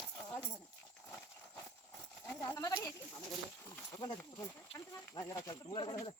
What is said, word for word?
আমার বাড়ি এসে আমার বাড়ি আমি তোমার না এরা চল তোমার কথা